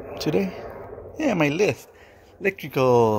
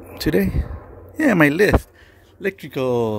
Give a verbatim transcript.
Today, yeah, my list, electrical